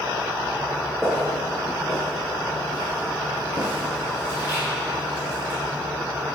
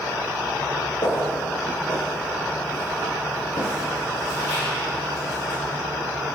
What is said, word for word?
(no speech)